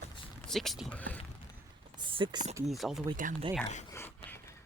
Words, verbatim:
sixty. sixties all the way down there.